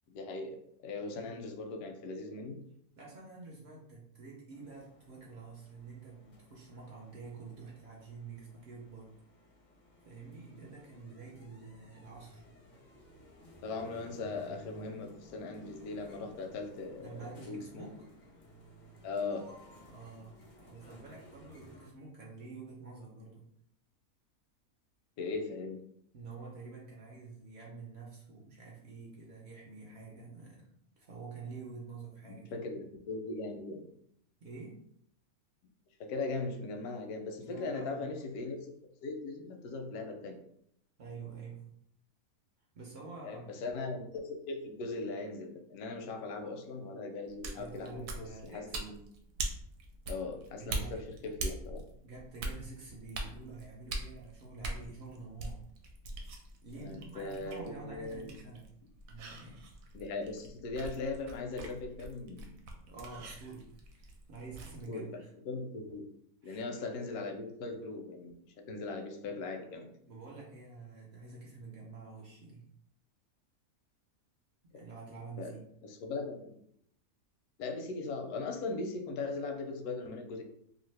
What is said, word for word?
دي حقيقة. آه، وسان أندريس برضو كانت في لذيذ مني. لا سان اندرس بقى انت ابتديت ايه بقى تواكب العصر ان انت تخش مطعم تاكل تروح تلعب جيم جسمك يكبر. فاهمني؟ ده ده كان بداية ال- العصر. طبعا عمري ما أنسى آخر مهمة في سان أندريس دي لما رحت قتلت لما آه، قتل بيج بيج سموك. سموك. اه. اه وخلي بالك برضه بيج سموك كان ليه وجهة نظر برضه. في ايه فاهم. ان هو تقريبا كان عايز يأمن نفسه ومش عارف ايه كده يحمي حاجة ما. فهو كان ليه وجهة نظر في حاجة مش كده. فاكر التفاصيل دي جامد يعني. ايه؟ مش فاكرها جامد، مش مجمعها جامد، بس لا الفكرة أنا تعرف لا. أنا نفسي في ايه، نفسي في شخصية ليزا تظهر في اللعبة التانية. ايوه ايوه. بس هو. فاهم؟ بس أنا متأسف في الجزء اللي هينزل ده إن أنا مش عارف ألعبه أصلا ولا جاي أحاول كده ألعبه، بتلعب بس حاسس اكس. إن- اه حاسس إن أنا مستكشف خير فيها بصراحة. جت جت ستة بيقولوا هيعملوا فيها شغل عالي شغل دمار. ليه؟ لأن هم أنت عارفين إن هو متعود عليها تلاتين سنة. ما يعني. دي حاجة، بس أنت دي هتلاقيها فاهم عايزة جرافيك فاهم. اه اسطوري. عايز احسن من كده. أسطوري فاهم. لأن هي أصلا هتنزل على بيس فايف برو يعني مش هتنزل على بيس فايف العادي كمان. ما بقول لك هي عايزة كيسة متجمعة وش دي. يعني لو هتلعبها بي سي. بس خد بالك، لا بي سي دي صعب. انا اصلا بي سي كنت عايز العب ليفل سبايدر مان الجزء